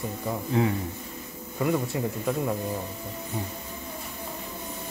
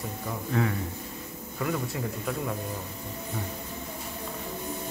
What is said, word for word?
그러니까 음. 그런데 붙이는 게 좀 짜증나네요. 음.